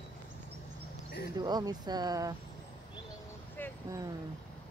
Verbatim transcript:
Doon may sa hmm